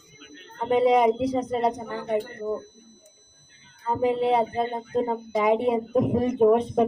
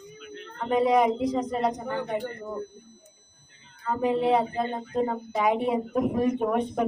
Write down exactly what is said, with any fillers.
ಆಮೇಲೆ ಹಳದಿ ಶಾಸ್ತ್ರ ಎಲ್ಲ ಚೆನ್ನಾಗಾಯ್ತು. ಆಮೇಲೆ ಅದ್ರಲ್ಲಂತೂ ನಮ್ಮ ಡ್ಯಾಡಿ ಅಂತೂ ಫುಲ್ ಜೋಶ್ ಬಂದು